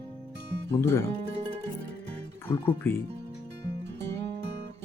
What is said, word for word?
বন্ধুরা, ফুলকপি